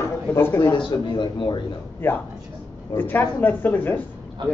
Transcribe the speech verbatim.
Hopefully this would be like more, you know. Yeah. The tax will still exist?